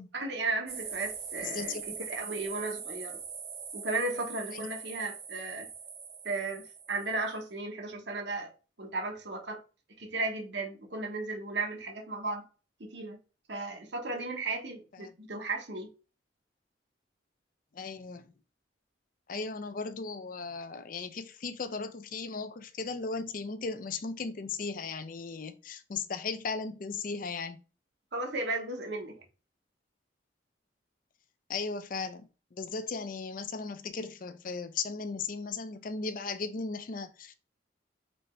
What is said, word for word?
عندي يعني عندي ذكريات آه، بالذات كتير قوي وانا صغيرة. وكمان الفترة اللي كنا فيها في, في عندنا عشر سنين حداشر سنة ده، كنت عملت صداقات كتيرة جدا، وكنا بننزل ونعمل حاجات مع بعض كتيرة. فالفترة دي من حياتي بت- بتوحشني. ايوه، ايوه، انا برضو آه، يعني في في فترات وفي مواقف كده اللي هو انت ممكن مش ممكن تنسيها يعني. مستحيل فعلا تنسيها يعني. خلاص هي بقت جزء منك. ايوه فعلا. بالذات يعني مثلا افتكر في في في شم النسيم مثلا اللي كان بيبقى عاجبني ان احنا